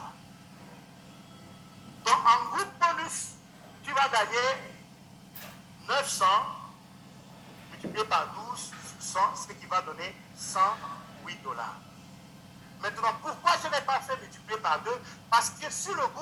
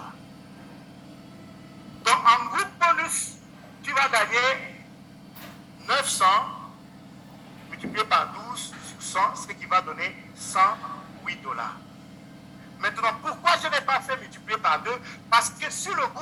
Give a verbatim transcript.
Donc en groupe bonus, tu vas gagner neuf cents multiplié par douze sur cent, ce qui va donner cent huit dollars. Maintenant, pourquoi je n'ai pas fait multiplier par deux? Parce que sur le groupe